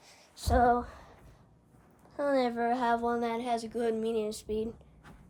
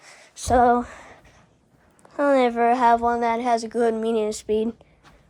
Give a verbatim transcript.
So I'll never have one that has a good medium speed.